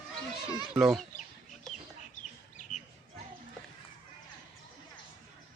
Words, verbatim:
Hello.